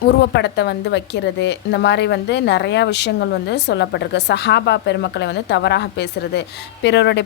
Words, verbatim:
உருவப்படத்தை வந்து வைக்கிறது, இந்த மாதிரி வந்து நிறையா விஷயங்கள் வந்து சொல்லப்பட்டிருக்கு. சஹாபா பெருமக்களை வந்து தவறாக பேசுகிறது, பிறருடைய